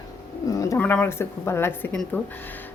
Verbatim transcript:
জামাটা আমার কাছে খুব ভালো লাগছে, কিন্তু